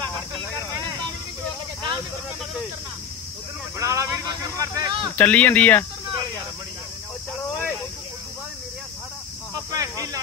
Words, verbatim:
ਚੱਲੀ ਜਾਂਦੀ ਆ।